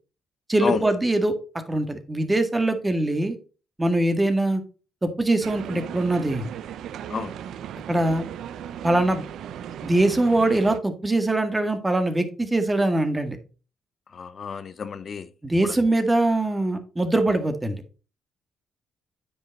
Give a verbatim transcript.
అవును. చెల్లిపోద్ది ఏదో అక్కడుంటది. విదేశాల్లోకెళ్ళి మనం ఏదైనా తప్పు చేసామనుకోండి ఇక్కడున్నది, అవును. అక్కడ పలానా దేశం వాడు ఇలా తప్పు చేశాడంటాడు గానీ, పలానా వ్యక్తి చేశాడని అనడండి. ఆ! నిజమండి. ఇది కూడా. దేశం మీద ముద్ర పడిపోద్దండి.